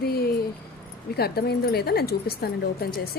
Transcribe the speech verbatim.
ఇది మీకు అర్థమైందో లేదో నేను చూపిస్తానండి ఓపెన్ చేసి.